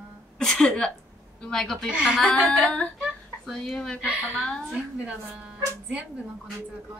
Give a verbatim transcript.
うまいこと言ったなそういうのよかったな全部だな全部のこのやつが可愛い。